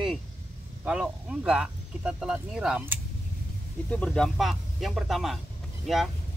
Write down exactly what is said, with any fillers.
Oke, kalau enggak kita telat nyiram itu berdampak. Yang pertama ya,